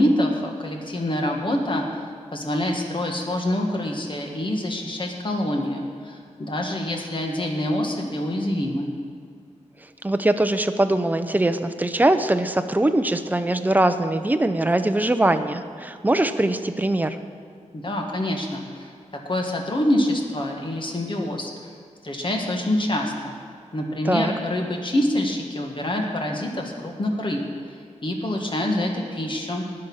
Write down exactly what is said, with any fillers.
Коллективная работа позволяет строить сложные укрытия и защищать колонию, даже если отдельные особи уязвимы. Вот я тоже еще подумала, интересно, встречаются ли сотрудничества между разными видами ради выживания? Можешь привести пример? Да, конечно. Такое сотрудничество или симбиоз встречается очень часто. Например, Так. рыбы-чистильщики убирают паразитов с крупных рыб и получают за это пищу.